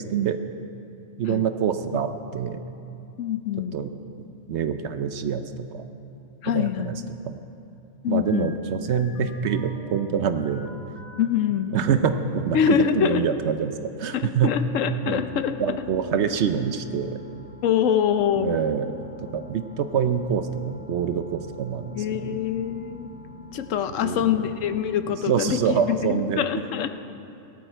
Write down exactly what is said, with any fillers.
でいろんなコースがあって、うんちょっと値動き激しいやつとか、穏やかなやつとか。まあでも、所詮ペイペイのポイントなんで、うん、何やってもいいやって感じなんですが、こう激しいのにして、おえー、とかビットコインコースとかゴールドコースとかもあるんですけど、えー、ちょっと遊んでみることができる。そうそうそう、遊んで